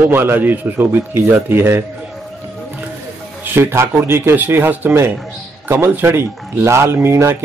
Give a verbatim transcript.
माला जी सुशोभित की जाती है। श्री ठाकुर जी के श्रीहस्त में कमल छड़ी लाल मीणा के